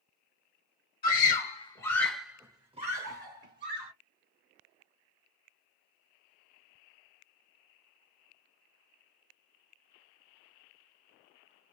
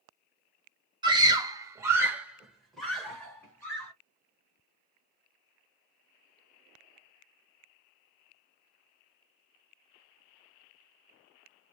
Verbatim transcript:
(no speech)